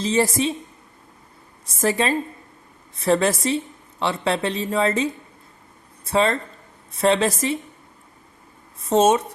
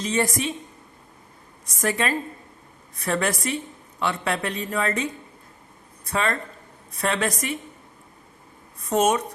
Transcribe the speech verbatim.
लिएसी, second Fabaceae और पेपेलिनोइडी, third Fabaceae, fourth